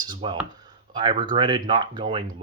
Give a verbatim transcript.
as well. I regretted not going